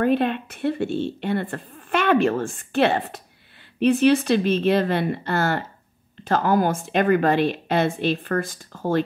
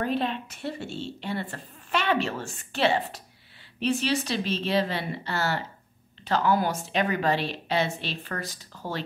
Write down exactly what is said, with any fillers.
great activity, and it's a fabulous gift. These used to be given uh, to almost everybody as a first Holy